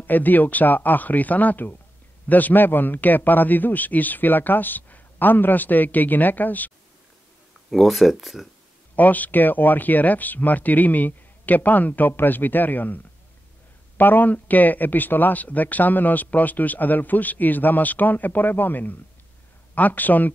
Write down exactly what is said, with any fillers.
εδίωξα άχρη θανάτου. Δεσμεύων και παραδιδούς εις φυλακάς, άνδραστε και γυναίκας, Γόθετ. ως και ο αρχιερεύς μαρτυρήμι και παν το πρεσβυτέριον. Παρών και επιστολάς δεξάμενος προς τους αδελφούς εις Δαμασκόν επορευόμην. Άξον